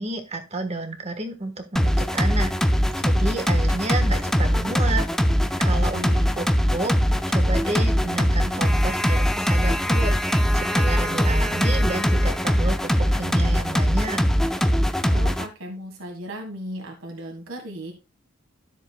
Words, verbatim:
ini atau daun kering untuk menutup tanah, jadi airnya nggak cepat menguap. Kalau untuk pupuk, coba deh gunakan kompos dari sisa dapur supaya lebih alami dan tidak perlu pupuk kimia yang banyak. Kalau pakai mulsa jerami atau daun kering,